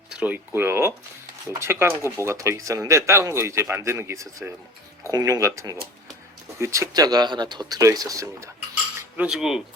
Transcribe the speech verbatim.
들어있고요. 책 하고 뭐가 더 있었는데 다른 거 이제 만드는 게 있었어요. 공룡 같은 거. 그 책자가 하나 더 들어있었습니다. 이런 식으로